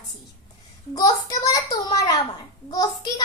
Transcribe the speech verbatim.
গোফটে বলে তোমার আমার, গোফটি